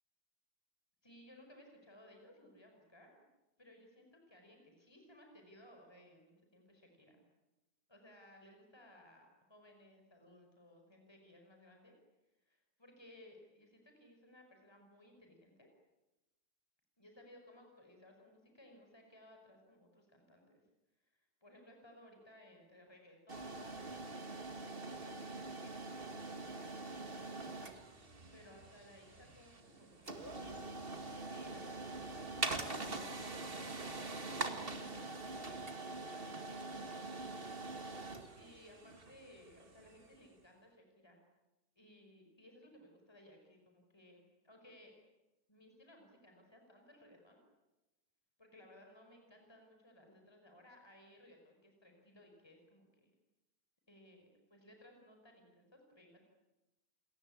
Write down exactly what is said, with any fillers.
Sí, yo nunca había escuchado de ellos, los voy a buscar, pero yo siento que alguien que sí se ha mantenido de mucho tiempo es Shakira. O sea, le gusta a jóvenes, adultos, gente que ya es más grande, porque yo siento que es una persona muy inteligente y ha sabido cómo actualizar su música y no se ha quedado atrás como otros cantantes. Por ejemplo, ha estado ahorita entre reggaetón, pero hasta de ahí sacó y aparte, o sea, a la gente le encanta Shakira. Y, y eso es lo que me gusta de ella, que como que, aunque mi estilo de música no sea tanto el reggaetón, porque la verdad no me encantan mucho las letras de ahora, hay reggaetón que es tranquilo y que es como que, eh, pues letras no tan intensas, pero hay unas